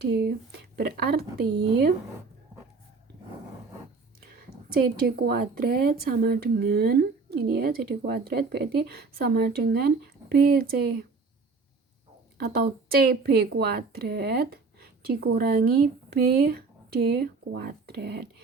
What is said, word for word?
D. Berarti C D kuadrat sama dengan, ini ya, C D kuadrat berarti sama dengan B C atau C B kuadrat dikurangi B D kuadrat.